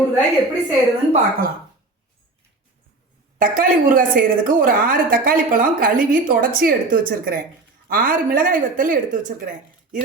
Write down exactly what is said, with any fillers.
ஊறுகாய் எப்படி செய்கிறதுன்னு பார்க்கலாம். தக்காளி ஊறுகாய் செய்கிறதுக்கு ஒரு ஆறு தக்காளி பழம் கழுவி தொடச்சி எடுத்து வச்சுருக்கிறேன். ஆறு மிளகாய் வத்தல் எடுத்து வச்சுருக்கிறேன்.